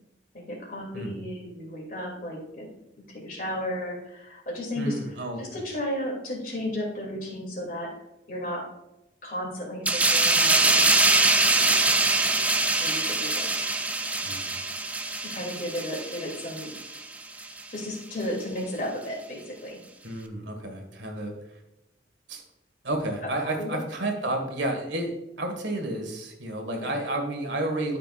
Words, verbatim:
I get Mm. coffee, we wake up, like, get take a shower. But just saying just Mm. Oh, just to okay. try to to change up the routine so that you're not constantly thinking about when you could do this. Mhm. To kinda give it a give it some just just to to mix it up a bit, basically. Mm, okay, kind of Okay, Uh, I I've I've kinda thought yeah, it I would say it is, you know, like, I I mean, I already